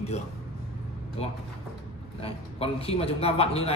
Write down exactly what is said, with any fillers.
bình thường, đúng không? Đấy. Còn khi mà chúng ta vặn như này